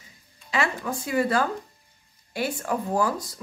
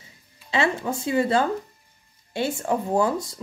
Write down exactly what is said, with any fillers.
En wat zien we dan? Ace of Wands.